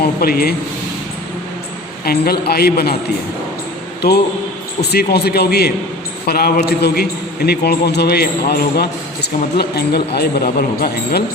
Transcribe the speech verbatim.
ऊपर ये एंगल आई बनाती है, तो उसी कौन से क्या होगी, ये परावर्तित होगी, यानी कौन कौन सा होगा, ये आर होगा। इसका मतलब एंगल आई बराबर होगा एंगल